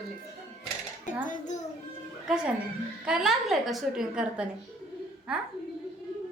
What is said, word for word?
कशाने काय लागलंय का शूटिंग करताना? हा